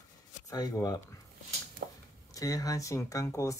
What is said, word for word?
最後は京阪神観光